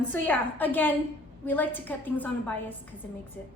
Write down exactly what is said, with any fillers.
So yeah, again, we like to cut things on a bias because it makes it